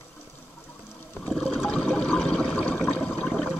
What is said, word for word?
(no speech)